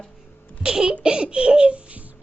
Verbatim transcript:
Yes.